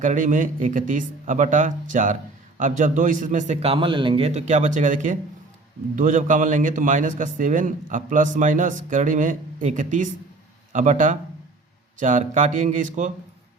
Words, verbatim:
करड़ी में इकतीस अब बटा चार। अब जब दो इसमें से कॉमन ले लेंगे तो क्या बचेगा, देखिए दो जब कॉमन लेंगे तो माइनस का सेवन अब प्लस माइनस करड़ी में इकतीस अब बटा चार, काटिएंगे इसको